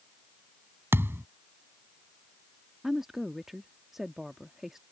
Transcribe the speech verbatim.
"I must go, Richard," said Barbara hastily.